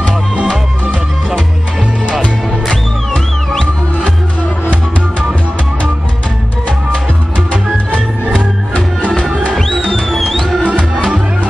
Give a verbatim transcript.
(no speech)